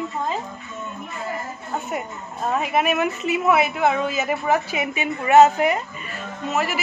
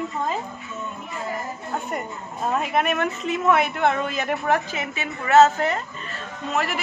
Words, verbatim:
হয় আছে সেইকাৰণে ইমান স্লিম হয় এইটো আৰু ইয়াতে পুৰা চেইন টেইন পুৰা আছে মই যদি